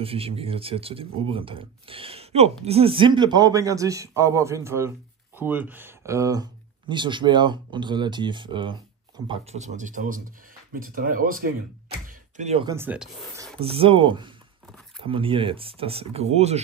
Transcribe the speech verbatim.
Natürlich im Gegensatz hier zu dem oberen Teil. Jo, ist eine simple Powerbank an sich, aber auf jeden Fall cool. Äh, nicht so schwer und relativ äh, kompakt für zwanzigtausend. Mit drei Ausgängen. Finde ich auch ganz nett. So, haben wir hier jetzt das große